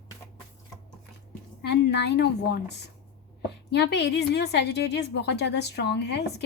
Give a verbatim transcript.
And nine of wands. यहाँ पे Aries Leo Sagittarius बहुत ज़्यादा स्ट्रॉन्ग है। इसके